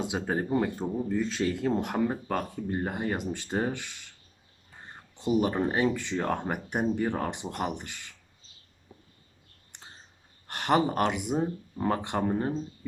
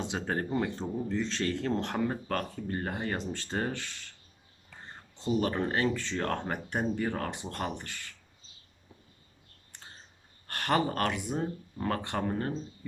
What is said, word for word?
Hazretleri bu mektubu Büyük Şeyhi Muhammed Baki Billah'a yazmıştır. Kulların en küçüğü Ahmet'ten bir arzu haldır. Hal arzı makamının